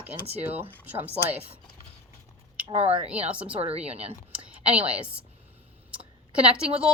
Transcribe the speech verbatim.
into Trump's life. Or, you know, some sort of reunion. Anyways, connecting with old